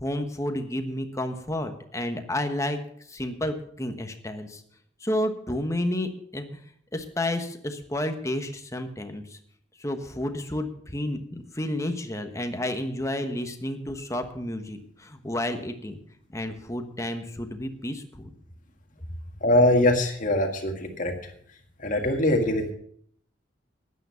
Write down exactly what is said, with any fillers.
Home food give me comfort and I like simple cooking styles. So too many uh, spice spoil taste sometimes. So food should feel, feel natural and I enjoy listening to soft music while eating and food time should be peaceful. Uh, yes, you are absolutely correct. And I totally agree with